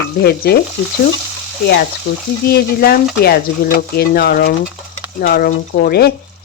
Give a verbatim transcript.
ভেজে কিছু পেঁয়াজ কুচি দিয়ে দিলাম। পেঁয়াজগুলোকে নরম নরম করে